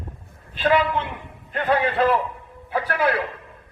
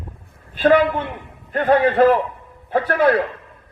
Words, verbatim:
신안군 해상에서 발전하여